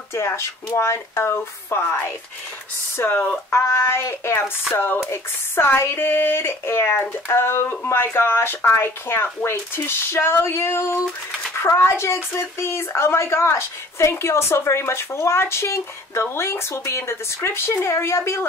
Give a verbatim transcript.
one oh five. So I am so excited, and oh my gosh, I can't wait to show you projects with these. Oh my gosh, thank you all so very much for watching. The links will be in the description area below.